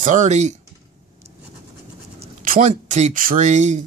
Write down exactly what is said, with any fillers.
thirty, twenty-three,